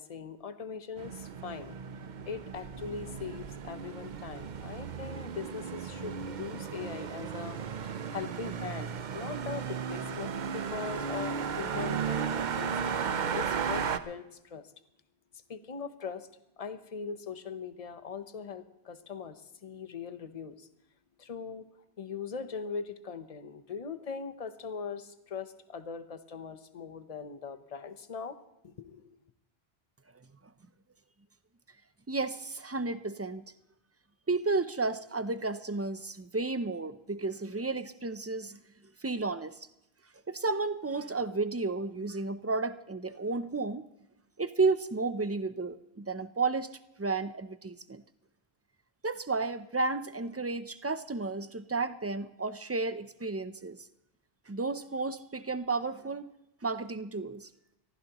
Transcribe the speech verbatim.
saying automation is fine. It actually saves everyone time. I think businesses should use A I as a helping hand, not a replacement, because a human intelligence is what builds trust. Speaking of trust, I feel social media also help customers see real reviews through user generated content. Do you think customers trust other customers more than the brands now? Yes, one hundred percent. People trust other customers way more because real experiences feel honest. If someone posts a video using a product in their own home, it feels more believable than a polished brand advertisement. That's why brands encourage customers to tag them or share experiences. Those posts become powerful marketing tools.